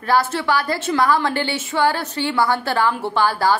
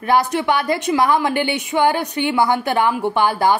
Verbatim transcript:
राष्ट्रीय उपाध्यक्ष महामंडलेश्वर श्री महंत राम गोपाल दास